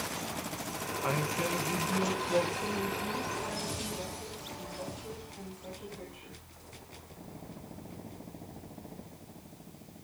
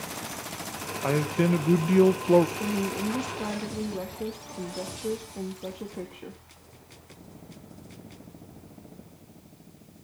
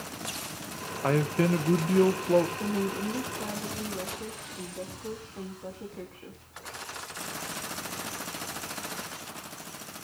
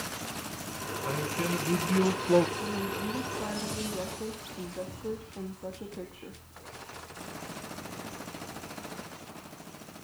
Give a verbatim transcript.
I have seen a video float. In this side of the records, investors, and better picture.